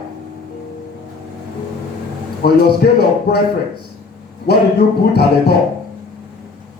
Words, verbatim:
On your scale of preference, what did you put at the top?